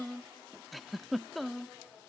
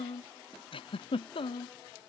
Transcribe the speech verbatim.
(no speech)